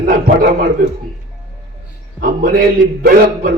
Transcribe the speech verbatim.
ಪಾಠ ಮಾಡಬೇಕು. ಆ ಮನೆಯಲ್ಲಿ ಬೆಳಕು ಬರಬೇಕು.